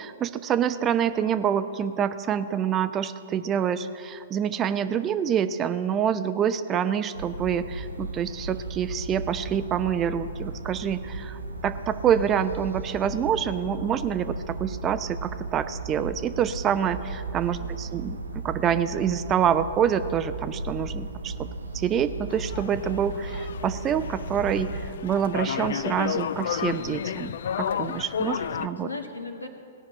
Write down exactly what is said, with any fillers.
Ну, чтобы, с одной стороны, это не было каким-то акцентом на то, что ты делаешь замечания другим детям, но, с другой стороны, чтобы, ну, то есть все-таки все пошли и помыли руки. Вот скажи, так, такой вариант, он вообще возможен? Мо- Можно ли вот в такой ситуации как-то так сделать? И то же самое, там, может быть, м, ну, когда они из- из-за стола выходят, тоже там, что нужно там что-то тереть, ну, то есть, чтобы это был посыл, который был обращен сразу ко всем детям. Как думаешь, это может сработать?